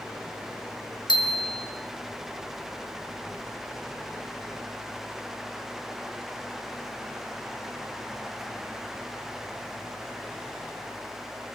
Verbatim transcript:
(no speech)